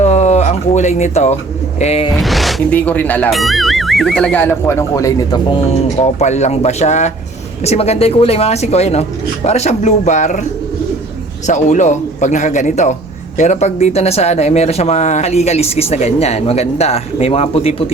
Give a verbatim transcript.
So, ang kulay nito, eh, hindi ko rin alam. Hindi ko talaga alam kung anong kulay nito. Kung opal lang ba siya. Kasi maganda yung kulay mga siko, eh, no? Para siyang blue bar sa ulo, pag nakaganito. Pero pag dito na sa ano, eh, meron siya mga kaligaliskis na ganyan. Maganda. May mga puti-puti